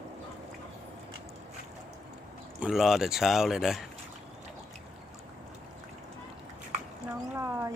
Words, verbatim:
มันรอแต่เช้าเลยนะน้องรอ